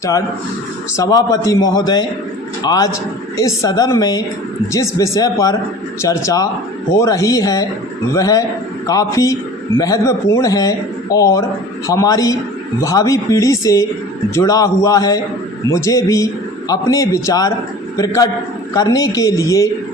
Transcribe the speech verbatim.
सभापति महोदय, आज इस सदन में जिस विषय पर चर्चा हो रही है वह काफ़ी महत्वपूर्ण है और हमारी भावी पीढ़ी से जुड़ा हुआ है। मुझे भी अपने विचार प्रकट करने के लिए